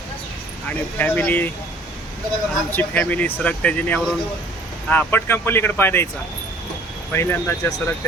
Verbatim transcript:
आणि फॅमिली आमची फॅमिली सरकत्या जिन्यावरून हा पटकन पलीकडे पाय द्यायचा पहिल्यांदाच्या सरकत्या